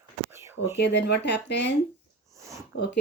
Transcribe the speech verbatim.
Okay, then what happened? Okay.